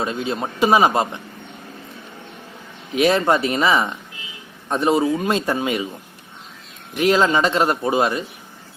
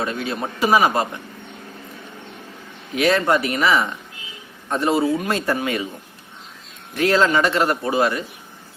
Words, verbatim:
Video மட்டும்தான் நான் பார்ப்பேன். ஏன்னு பார்த்தீங்கன்னா அதில் ஒரு உண்மைத்தன்மை இருக்கும். ரியலாக நடக்கிறத போடுவார்,